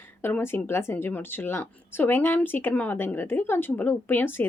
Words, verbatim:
ரொம்ப சிம்பிளாக செஞ்சு முடிச்சிடலாம். ஸோ வெங்காயம் சீக்கிரமாக வதங்கிறதுக்கு கொஞ்சம் போல் உப்பையும் சேர்த்து